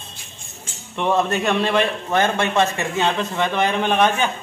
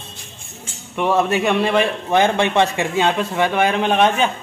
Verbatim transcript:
तो अब देखिए हमने भाई वायर बाईपास कर दिया, यहाँ पे सफ़ेद वायर में लगा दिया